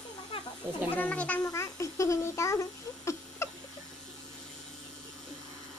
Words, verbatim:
Yes, hindi naman makita ang mukha dito.